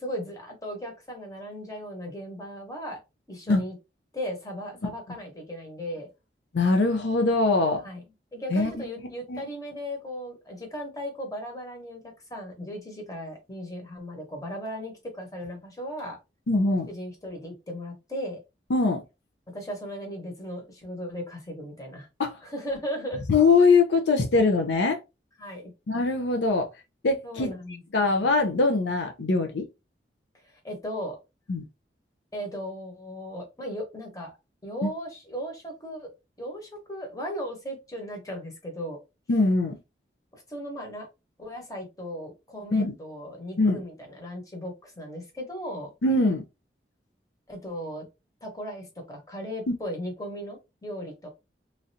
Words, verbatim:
すごいずらっとお客さんが並んじゃうような現場は一緒に行ってさば、さばかないといけないんで。なるほど。はい。で逆にちょっと ゆ, ゆったりめでこう時間帯こうバラバラにお客さんじゅういちじからにじはんまでこうバラバラに来てくださるような場所は、うんうん、主人一人で行ってもらって、うん、私はその間に別の仕事で稼ぐみたいな。あそういうことしてるのね。はい。なるほど。で、キッチンカーはどんな料理？えっと、うん、えっと、まあ、よ、なんか、洋、洋食、洋食、和洋折衷になっちゃうんですけど、うんうん、普通の、まあ、お野菜と米と肉みたいなランチボックスなんですけど、うん、えっと、タコライスとかカレーっぽい煮込みの料理と、